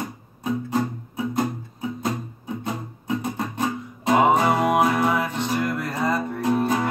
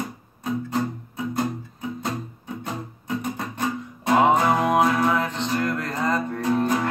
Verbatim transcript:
All I want in life is to be happy.